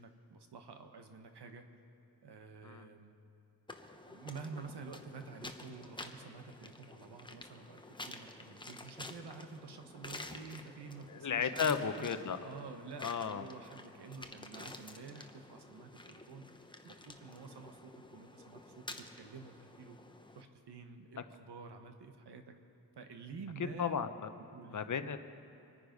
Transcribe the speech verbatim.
منك مصلحة أو عايز منك حاجة آه، إمم. مهما مثلًا الوقت فات عليكم أو مثلًا هتاكلوا مع بعض مثلًا مش هتلاقي بقى عارف أنت الشخص اللي هو إيه أنت فين ما تحسّش العتاب وكده. آه، لأ آه. هو حد كإنه كان معاك امبارح رفع سماعة التليفون مبسوط إن هو سمع صوتك وأنت سمعت صوته بتكلمه تحكي له رُحت فين، إيه أك الأخبار، عملت إيه في حياتك، فاللين أكيد ده طبعًا، ما ما وال بين ال